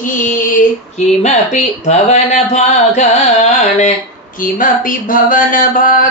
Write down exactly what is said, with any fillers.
किमपि भवन भागान किमपि भवन